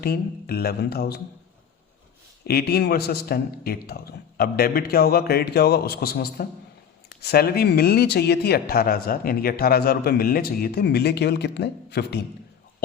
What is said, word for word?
Fifteen eleven thousand, eighteen versus ten eight thousand. अब debit क्या होगा, क्रेडिट क्या होगा, उसको समझते हैं। सैलरी मिलनी चाहिए थी अट्ठारह हज़ार, यानी कि अट्ठारह हज़ार रुपये मिलने चाहिए थे, मिले केवल कितने, फिफ्टीन।